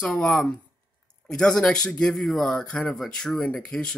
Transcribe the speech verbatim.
So um, it doesn't actually give you a kind of a true indication